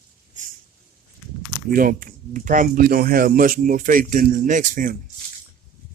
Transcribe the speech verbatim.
We don't we probably don't have much more faith than the next family.